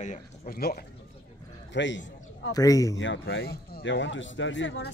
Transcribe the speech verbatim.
Yeah, was not praying. Praying. Yeah, praying. They want to study.